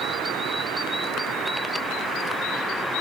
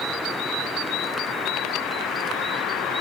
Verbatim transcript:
(no speech)